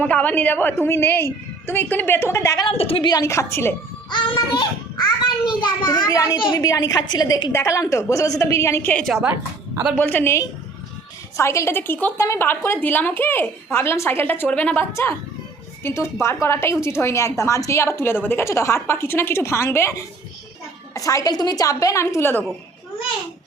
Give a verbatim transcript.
তোমাকে আবার নিয়ে যাবো, তুমি নেই, তুমি এক্ষুনি তোমাকে দেখালাম তো তুমি বিরিয়ানি খাচ্ছিলে, তুমি বিরিয়ানি তুমি বিরিয়ানি খাচ্ছিলে দেখালাম তো, বসে বসে তো বিরিয়ানি খেয়েছো, আবার আবার বলছো নেই। সাইকেলটা যে কী করতে আমি বার করে দিলাম ওকে, ভাবলাম সাইকেলটা চড়বে না বাচ্চা, কিন্তু বার করাটাই উচিত হয়নি একদম, আজকেই আবার তুলে দেবো, দেখেছো তো হাত পা কিছু না কিছু ভাঙবে, সাইকেল তুমি চাপবে না আমি তুলে দেবো।